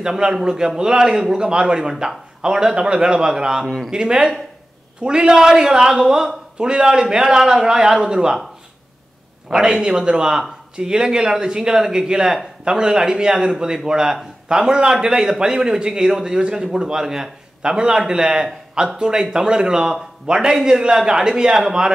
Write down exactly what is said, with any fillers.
தமிழ்நாடு முழுக்க முதலாளிகள் முழுக்க மார்வாடி வந்துட்டான். அவனோட தமிழை வேலை பார்க்குறான். இனிமேல் தொழிலாளிகளாகவும் தொழிலாளி மேலாளர்களாக யார் வந்துடுவா? வட இந்திய வந்துடுவான். இலங்கையில் நடந்த சிங்களனுக்கு கீழே தமிழர்கள் அடிமையாக இருப்பதை போல தமிழ்நாட்டில் இதை பதிவு பண்ணி வச்சுங்க. இருபத்தஞ்சு வருஷம் கழிச்சு போட்டு பாருங்க. தமிழ்நாட்டில் அத்துணை தமிழர்களும் வட இந்தியர்களாக அடிமையாக மாற